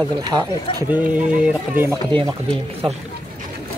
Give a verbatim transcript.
هذا الحائط كبير قديم قديم قديم صرف.